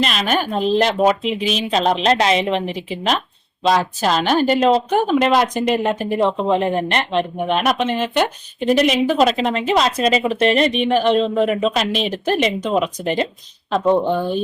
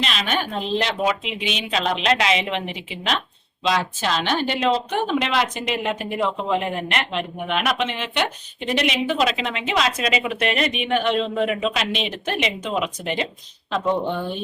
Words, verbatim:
ഇതാണ് നല്ല bottle green കളറിലെ ഡയൽ വന്നിരിക്കുന്ന വാച്ചാണ്. അതിന്റെ ലോക്ക് നമ്മുടെ വാച്ചിന്റെ എല്ലാത്തിന്റെ ലോക്ക് പോലെ തന്നെ വരുന്നതാണ്. അപ്പൊ നിങ്ങൾക്ക് ഇതിന്റെ ലെങ്ത് കുറയ്ക്കണമെങ്കിൽ വാച്ച് കടയിൽ കൊടുത്തു കഴിഞ്ഞാൽ ഇതിൽ നിന്ന് ഒരു ഒന്നോ രണ്ടോ കണ്ണി എടുത്ത് ലെങ്ത് കുറച്ച് തരും. അപ്പോൾ